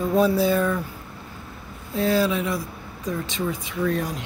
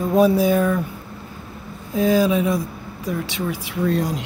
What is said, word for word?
One there, and I know that there are two or three on here.